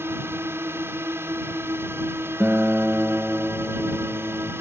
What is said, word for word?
(no speech)